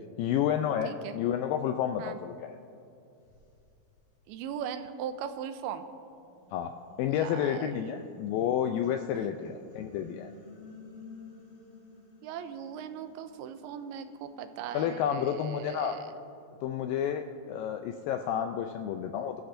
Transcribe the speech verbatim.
UNO है, UNO का full form बताओ चलो क्या है। यूएनओ का फुल फॉर्म, हाँ इंडिया से रिलेटेड नहीं है वो, यूएस से रिलेटेड है, हिंट दे दिया है यार। यूएनओ का फुल फॉर्म मेरे को पता है। चलो एक काम करो तुम मुझे ना तुम मुझे इससे आसान क्वेश्चन बोल देता हूँ,